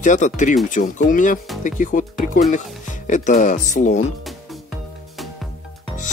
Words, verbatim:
Котята, три утенка у меня таких вот прикольных. Это слон,